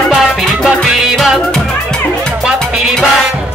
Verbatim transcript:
Papiri papiri